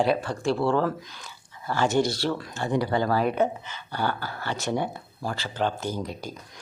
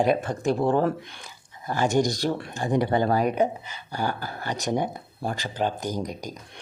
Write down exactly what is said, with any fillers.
വളരെ ഭക്തിപൂർവ്വം ആചരിച്ചു. അതിൻ്റെ ഫലമായിട്ട് അച്ഛന് മോക്ഷപ്രാപ്തിയും കിട്ടി.